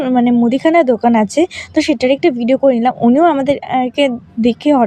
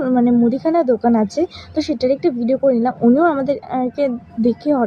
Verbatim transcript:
মানে মুদিখানা দোকান আছে, তো সেটার একটা ভিডিও করে নিলাম। উনিও আমাদেরকে দেখে